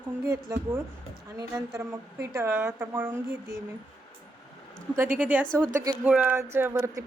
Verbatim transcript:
टाकून घेतलं गूळ आणि नंतर मग पीठ आता मळून घेते मी. कधी कधी असं होतं की गुळाच्या वरती